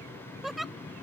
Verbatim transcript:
(no speech)